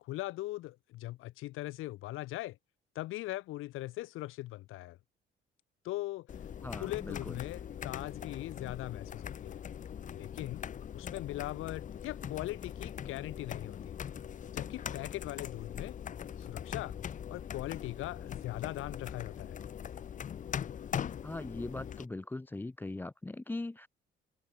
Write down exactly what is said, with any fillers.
खुला दूध जब अच्छी तरह से उबाला जाए, तभी वह पूरी तरह से सुरक्षित बनता है। तो हाँ, खुले दूध बिल्कुल। में ताजगी ज्यादा महसूस होती है, लेकिन उसमें मिलावट या क्वालिटी की गारंटी नहीं होती। जबकि पैकेट वाले दूध में सुरक्षा और क्वालिटी का ज्यादा ध्यान रखा जाता है। हाँ, ये बात तो बिल्कुल सही कही आपने कि